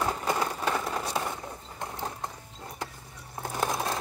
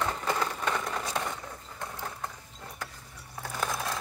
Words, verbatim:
(no speech)